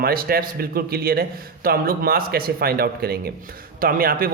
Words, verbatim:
हमारे स्टेप्स बिल्कुल क्लियर है। तो हम लोग मास कैसे फाइंड आउट करेंगे, तो हम यहाँ पे